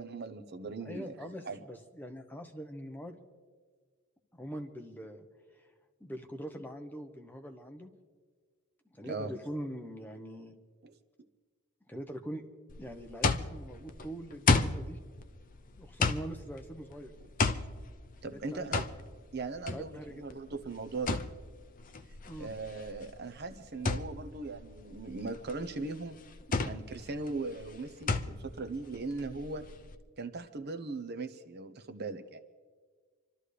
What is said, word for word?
هم المتصدرين ايوه اه بس حاجة. بس يعني انا اقصد ان نيمار عموما بال بالقدرات اللي عنده وبالموهبه اللي عنده كان يقدر يكون يعني كان يقدر يكون يعني لعيب موجود طول الفتره دي، وخصوصا ان هو لسه سنه صغير. طب انت يعني انا عندي برضه في الموضوع ده آه انا حاسس ان هو برضه يعني ما يقارنش بيهم يعني كريستيانو وميسي في الفتره دي، لان هو كان تحت ظل ميسي لو تاخد بالك يعني